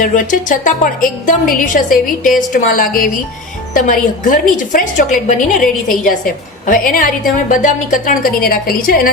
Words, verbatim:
જરૂરત છે, છતાં પણ એકદમ ડિલિશિયસ એવી ટેસ્ટમાં લાગે એવી તમારી ઘરની જ ફ્રેશ ચોકલેટ બનીને રેડી થઈ જશે. હવે એને આ રીતે અમે બદામની કતરણ કરીને રાખેલી છે. એના